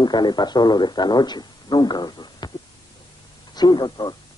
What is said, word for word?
Nunca le pasó lo de esta noche. Nunca, doctor. Sí, doctor.